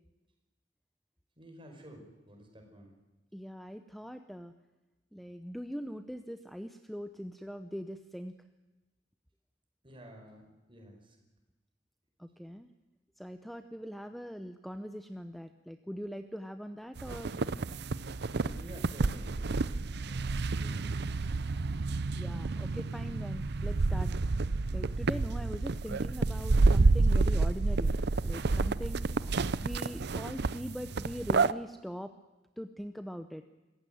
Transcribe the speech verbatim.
Yeah, sure. What is that one? Yeah, I thought, uh, like, do you notice this ice floats instead of they just sink? Yeah, yes. Okay. So I thought we will have a l- conversation on that. Like, would you like to have on that or? Yeah, sure, sure. Yeah, okay, fine then. Let's start. Like today, no, I was just thinking about something very ordinary, like something we all see, but we rarely stop to think about it.